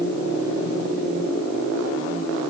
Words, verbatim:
(no speech)